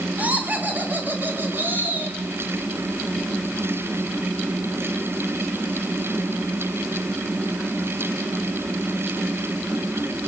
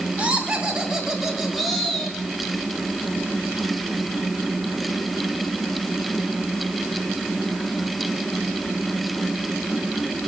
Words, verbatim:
(no speech)